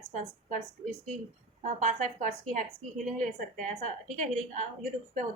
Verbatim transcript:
कर्स इसकी past life कर्स की hacks की हीलिंग ले सकते हैं ऐसा, ठीक है। हीलिंग यूट्यूब पे